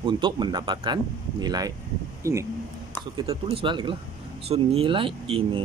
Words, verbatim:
untuk mendapatkan nilai ini. So kita tulis baliklah. So nilai ini